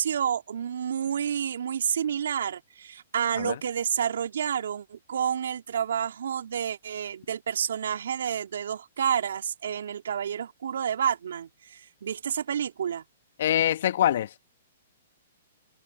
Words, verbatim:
negocio muy, muy similar a A lo ver. que desarrollaron con el trabajo de, del personaje de, de Dos Caras en El Caballero Oscuro de Batman. ¿Viste esa película? Eh, sé cuál es.